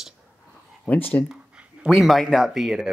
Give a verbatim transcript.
Winston, we might not be at a